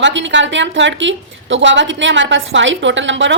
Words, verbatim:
guava की निकालते हैं हम थर्ड की, तो गुआवा कितने हैं हमारे पास फाइव, टोटल नंबर ऑफ